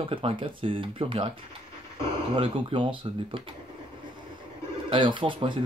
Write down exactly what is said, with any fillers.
En quatre-vingt-quatre, c'est du pur miracle. Tu vois la concurrence de l'époque. Allez, on fonce pour essayer de